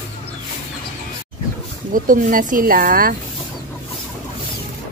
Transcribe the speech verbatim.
Gutom na sila.